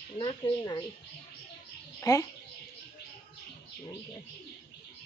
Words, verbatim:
Nó cái này. Eh? Okay.